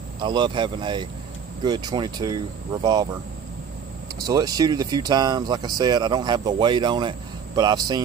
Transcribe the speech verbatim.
I love having a good twenty-two revolver. So let's shoot it a few times. Like I said, I don't have the weight on it, but I've seen